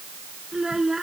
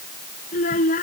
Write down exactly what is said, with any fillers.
Mama.